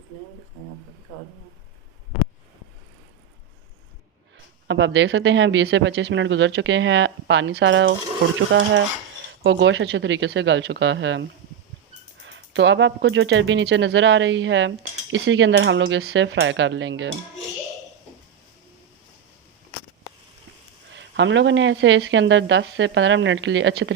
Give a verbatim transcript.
अब आप देख सकते हैं बीस से पच्चीस मिनट गुजर चुके हैं, पानी सारा उड़ चुका है और गोश्त अच्छे तरीके से गल चुका है। तो अब आपको जो चर्बी नीचे नज़र आ रही है इसी के अंदर हम लोग इससे फ्राई कर लेंगे। हम लोगों ने इसे इसके अंदर दस से पंद्रह मिनट के लिए अच्छे